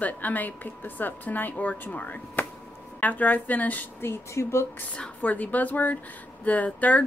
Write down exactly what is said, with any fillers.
but I may pick this up tonight or tomorrow. After I finish the two books for the buzzword, the third